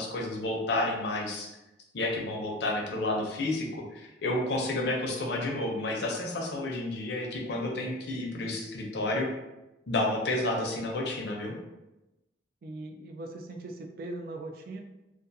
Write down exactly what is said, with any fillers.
as coisas voltarem mais, e é que vão voltar, né, para o lado físico, eu consigo me acostumar de novo. Mas a sensação hoje em dia é que quando eu tenho que ir para o escritório, dá uma pesada, assim, na rotina, viu. E e você sente esse peso na rotina